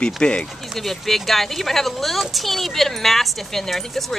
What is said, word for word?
be big. He's going to be a big guy. I think he might have a little teeny bit of Mastiff in there. I think that's where